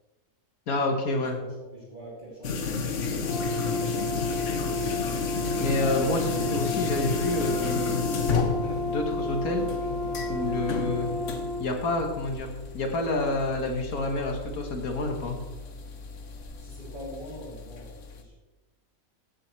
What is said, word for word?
Ah, ok, ouais. Et je vois quel genre de personne je peux être. Mais euh, moi j'ai- aussi j'avais vu euh, d'autres hôtels où le. Il n'y a pas, comment dire, il n'y a pas la, la vue sur la mer. Est-ce que toi ça te dérange ou pas? Si c'est pas loin, euh, voilà, c'est sûr.